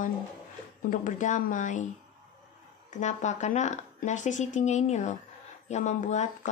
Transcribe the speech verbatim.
untuk berdamai. Kenapa? Karena narsisitinya ini loh yang membuat